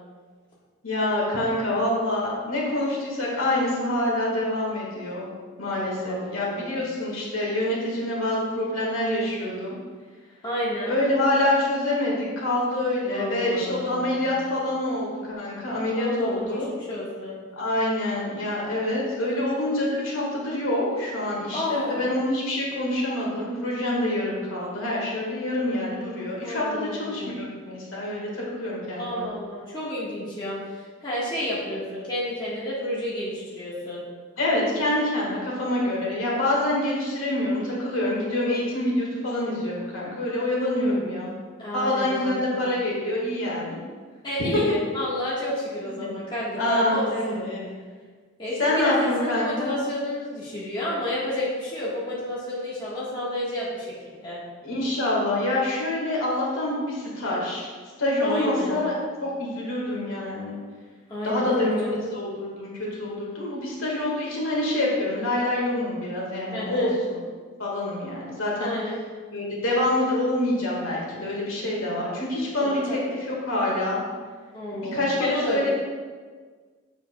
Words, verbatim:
Ya kanka valla ne konuştuysak aynısı hala devam ediyor maalesef. Ya biliyorsun işte yöneticimle bazı problemler yaşıyordum. Aynen. Öyle hala çözemedik kaldı öyle ve işte o da Allah. ameliyat falan oldu kanka ameliyat Oo, oldu. geçmiş olsun. Aynen ya evet öyle olunca da üç haftadır yok şu an işte ve ben Aa, onunla hiçbir şey konuşamadım. Projem de yarım kaldı her şey öyle yarım yani duruyor. Üç haftadır Allah. çalışmıyorum mesela öyle takılıyorum kendime. Allah Allah. Çok ilginç ya. Her şey yapıyorsun. Kendi kendine proje geliştiriyorsun. Evet, kendi kendime kafama göre. Ya bazen geliştiremiyorum, takılıyorum. Gidiyorum eğitim videosu falan izliyorum kanka. Öyle oyalanıyorum ya. Havadan Aynen güzel de para mantıklı. geliyor, iyi yani. E iyi. Allah'a çok şükür o zaman. Kalbinden Aa, olsun. öyle. E işte Sen ne biraz yapıyorsun insanın kanka? motivasyonunu düşürüyor ama yapacak bir şey yok. O motivasyonunu inşallah sağlayacak bir şekilde. İnşallah. Ya şöyle Allah'tan bir staj. Staj Aynen. olmasa çok üzülürdüm yani. Daha Aynen da tabii canım. demoralize olurdum, kötü olurdum. Bu bir staj olduğu için hani şey yapıyorum. Lay lay lomum biraz Hı yani hı. olsun falanım yani. Zaten Aynen. böyle devamlı da olmayacağım belki de öyle bir şey de var. Çünkü hiç bana bir Tabii tabii. teklif yok hala. Allah Birkaç Allah. kere Ama da söyle